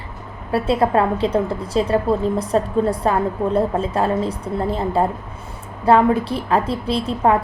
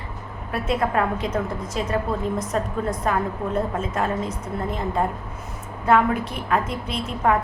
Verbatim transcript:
ప్రత్యేక ప్రాముఖ్యత ఉంటుంది. చైత్ర పూర్ణిమ సద్గుణ సానుకూల ఫలితాలను ఇస్తుందని అంటారు. రాముడికి అతి ప్రీతి పాత్ర